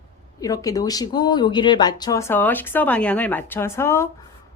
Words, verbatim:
이렇게 놓으시고 여기를 맞춰서 식서 방향을 맞춰서